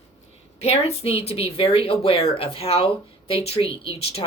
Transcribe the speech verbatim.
Parents need to be very aware of how they treat each